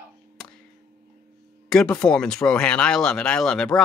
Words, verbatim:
Good performance, Rohan. I love it. I love it. Bro.